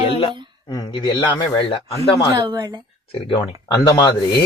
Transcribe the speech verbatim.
எல்லாம் இது எல்லாமே வெள்ளை அந்த மாதிரி. சரி கவனி, அந்த மாதிரி